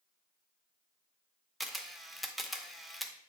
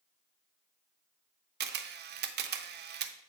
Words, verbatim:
(no speech)